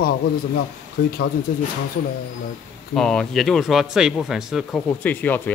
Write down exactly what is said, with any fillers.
不好或者怎么样，可以调整这些参数来来。哦，也就是说这一部分是客户最需要主要。